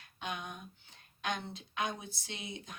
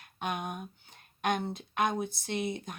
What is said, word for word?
Uh, and I would say the